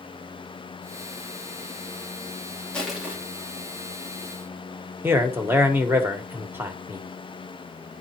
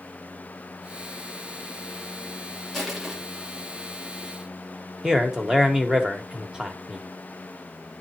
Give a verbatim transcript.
Here the Laramie River and Platte meet.